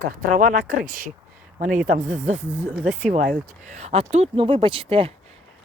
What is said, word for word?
Трава на криші. Вони її там засівають. А тут, ну вибачте,